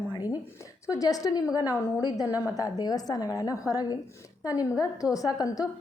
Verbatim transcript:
ಮಾಡೀನಿ. So just ನಿಮ್ಗೆ ನಾವು ನೋಡಿದ್ದನ್ನು ಮತ್ತು ಆ ದೇವಸ್ಥಾನಗಳನ್ನು ಹೊರಗೆ ನಾನು ನಿಮ್ಗೆ ತೋರ್ಸಕ್ಕಂತೂ